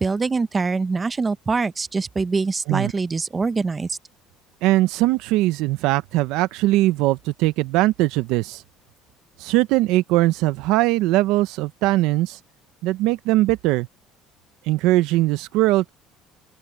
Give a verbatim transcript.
building entire national parks just by being Mhm. slightly disorganized. And some trees, in fact, have actually evolved to take advantage of this. Certain acorns have high levels of tannins that make them bitter, encouraging the squirrel